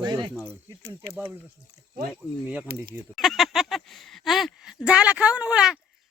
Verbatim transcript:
झाला खाऊन गोळा